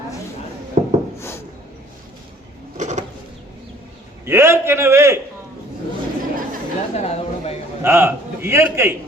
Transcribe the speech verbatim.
ஏற்கனவே இயற்கை